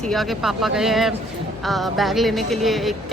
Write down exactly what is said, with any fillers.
सिया के पापा गए हैं बैग लेने के लिए एक